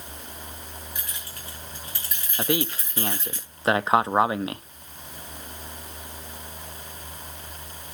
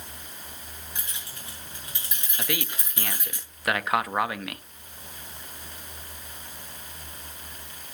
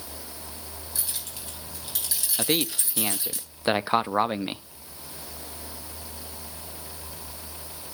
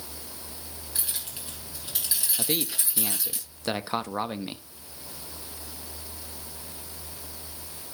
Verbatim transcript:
A thief, he answered, that I caught robbing me.